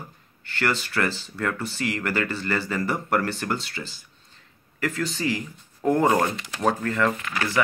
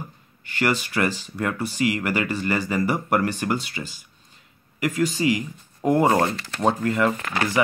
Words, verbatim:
shear stress, we have to see whether it is less than the permissible stress. If you see overall what we have designed,